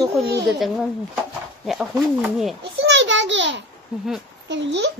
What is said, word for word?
Aku luda jangan. Ya aku ni. Isi ngai dah ke? Hmm. Lagi?